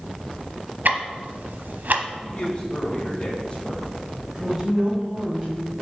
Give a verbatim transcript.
Use earlier days for. Cause no harm to you.